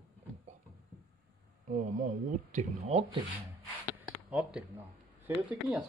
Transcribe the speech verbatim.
ああ、まあ合ってるな、合ってるね。合ってるな。成績には